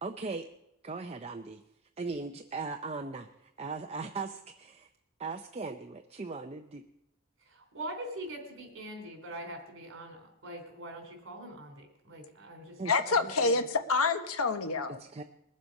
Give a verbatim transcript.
Okay, go ahead, Andy. I mean, uh, Anna. Ask, ask Andy what you want to do. Why does he get to be Andy, but I have to be Anna? Like, why don't you call him Andy? Like, I'm just... That's okay. It's Antonio. It's okay.